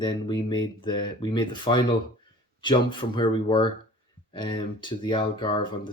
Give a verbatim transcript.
then we made the we made the final jump from where we were um, to the Algarve on the